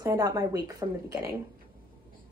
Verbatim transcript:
planned out my week from the beginning.